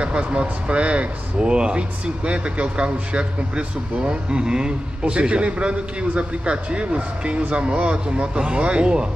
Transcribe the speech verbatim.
Com as motos flex, boa. vinte e cinquenta, que é o carro-chefe com preço bom. Uhum. Ou Sempre seja... lembrando que os aplicativos, quem usa moto, motoboy, ah,